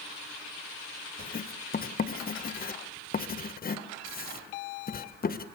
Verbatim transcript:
(no speech)